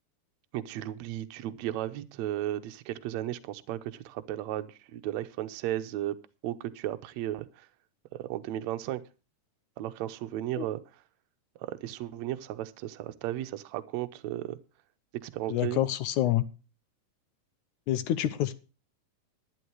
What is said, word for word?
Mais tu l'oublies, tu l'oublieras vite. Euh, d'ici quelques années, je pense pas que tu te rappelleras du, de l'iPhone seize euh, Pro que tu as pris euh, euh, en deux mille vingt-cinq. Alors qu'un souvenir, euh, euh, les souvenirs, ça reste, ça reste à vie, ça se raconte, euh, Je d'expériences suis de vie. d'accord sur ça, hein. Mais est-ce que tu préfères